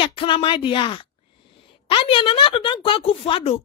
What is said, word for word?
ya krama dia. Ani na na do dan kwa Akufo-Addo.